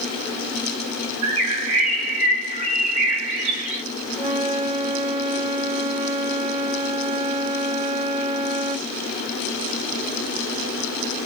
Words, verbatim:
(no speech)